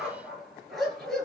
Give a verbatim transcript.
(no speech)